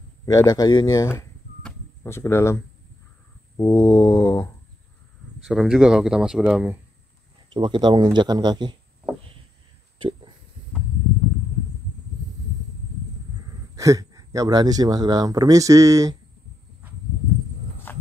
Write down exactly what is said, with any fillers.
nggak ada kayunya. Masuk ke dalam. Wow, serem juga kalau kita masuk ke dalamnya. Coba kita menginjakkan kaki. Cuk. Nggak berani sih masuk dalam. Permisi.